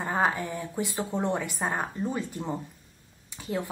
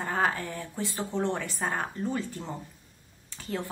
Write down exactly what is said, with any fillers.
sarà, eh, questo colore sarà l'ultimo che io